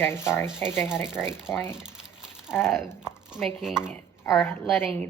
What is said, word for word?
Sorry, K J had a great point of making or letting